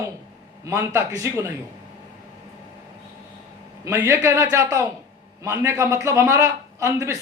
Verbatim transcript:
मानता किसी को नहीं हूं। मैं ये कहना चाहता हूं, मानने का मतलब हमारा अंधविश्वास